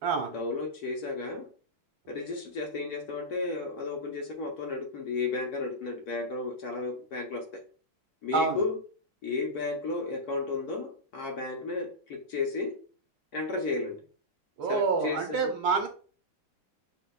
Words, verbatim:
ఆ! డౌన్‌లోడ్ చేశాక రిజిస్టర్ చేస్తే ఏం చేస్తామంటే అది ఓపెన్ చేసాక మొత్తం అని అడుగుతుంది. ఏ బ్యాంక్ అని అడుగుతుందండి. బ్యాంక్‌లో చాలా బ్యాంకులొస్తాయి. మీకు అవును. ఏ బ్యాంక్‌లో అకౌంట్ ఉందో ఆ బ్యాంక్‌ని క్లిక్ చేసి ఎంటర్ చేయాలండి. సెలెక్ట్ ఓహ్! అంటే చేసేసి మన